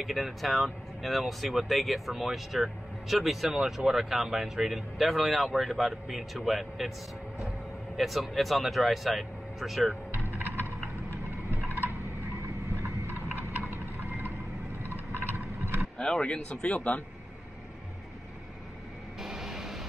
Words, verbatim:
Take it into town, and then we'll see what they get for moisture. Should be similar to what our combine's reading. Definitely not worried about it being too wet. It's it's it's on the dry side for sure. Well, we're getting some field done.